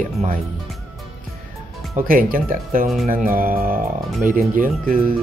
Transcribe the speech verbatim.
mày ok chẳng tạm tương năng uh, mây đen dưỡng cứ